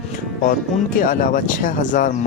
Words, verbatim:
और उनके अलावा छः हज़ार